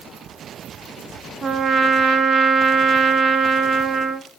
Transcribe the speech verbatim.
(no speech)